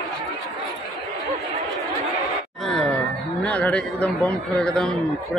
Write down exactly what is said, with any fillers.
दुनिया घड़ी एकदम बम एकदम पूरा